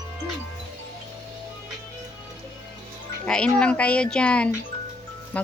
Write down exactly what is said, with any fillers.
Kain lang kayo dyan.